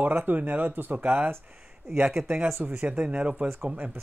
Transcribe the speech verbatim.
Ahorra tu dinero de tus tocadas. Ya que tengas suficiente dinero, puedes empezar